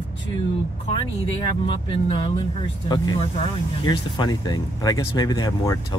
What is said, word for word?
to Kearney. They have them up in uh, Lyndhurst and okay. North Arlington. Here's the funny thing, but I guess maybe they have more television.